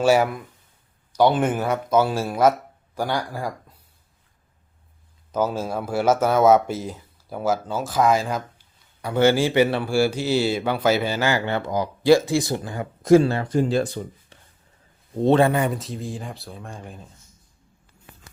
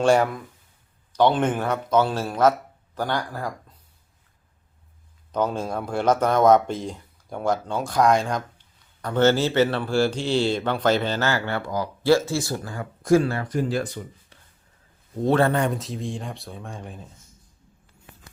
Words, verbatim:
โรงแรมตองหนึ่งนะครับตองหนึ่งรัตนะนะครับตองหนึ่งอำเภอรัตนวาปีจังหวัดหนองคายนะครับอำเภอนี้เป็นอำเภอที่บั้งไฟพญานาคนะครับออกเยอะที่สุดนะครับขึ้นนะครับขึ้นเยอะสุดโอ้ด้านหน้าเป็นทีวีนะครับสวยมากเลยเนี่ย